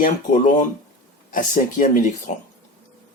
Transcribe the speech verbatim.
colonne à cinquième électron.